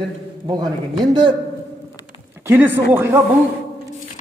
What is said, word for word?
болған екен. Енді келесі оқиға бұл